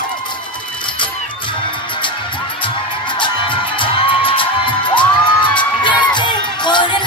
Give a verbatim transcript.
(no speech)